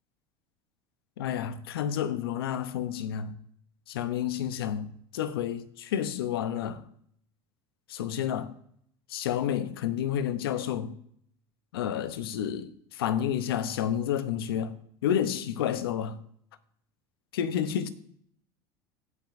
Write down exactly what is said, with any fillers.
哎呀，看这五罗纳的风景啊，小明心想，这回确实完了。首先啊，小美肯定会跟教授，呃，就是反映一下小明这个同学啊，有点奇怪，知道吧？偏偏去